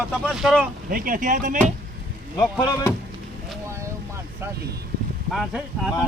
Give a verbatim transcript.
તપાસ કરો ભાઈ, ક્યાંથી આવ્યા તમે? લોક ખોલો ભાઈ. માણસાથી. માણસાથી